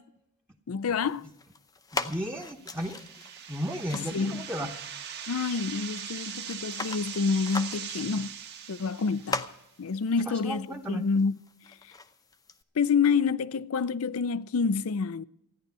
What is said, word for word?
¿No te va? Bien, ¿a mí? Muy bien, ¿y a ti cómo te va? Ay, yo estoy un poquito triste, imagínate que no, te voy a comentar. Es una ¿Qué historia pasó? así. Cuéntame. mm, Pues imagínate que cuando yo tenía quince años,